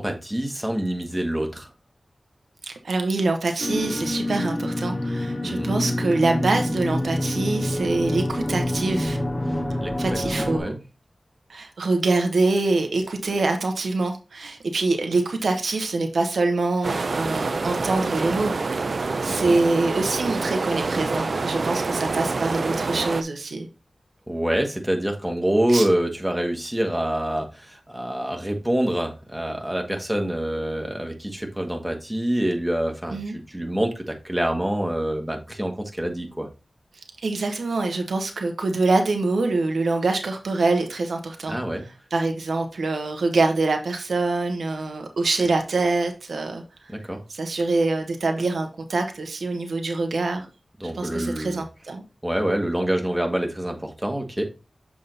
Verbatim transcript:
Empathie sans minimiser l'autre. Alors oui, l'empathie, c'est super important. Je pense que la base de l'empathie, c'est l'écoute active. En L'écoute fait, il active, faut ouais. regarder et écouter attentivement. Et puis, l'écoute active, ce n'est pas seulement euh, entendre les mots, c'est aussi montrer qu'on est présent. Je pense que ça passe par d'autres choses aussi. Ouais, c'est-à-dire qu'en gros, heu, tu vas réussir à à répondre à à la personne, heu, avec qui tu fais preuve d'empathie et lui a enfin, tu Mhm. tu lui montres que tu as clairement, heu, bah, pris en compte ce qu'elle a dit, quoi. Exactement, et je pense que qu'au-delà des mots, le, le langage corporel est très important. Ah ouais, Par exemple, euh, regarder la personne, euh, hocher la tête, euh, d'accord. s'assurer euh, d'établir un contact aussi au niveau du regard. Je Donc pense que c'est très le important. ouais, ouais, le langage non verbal est très important, OK.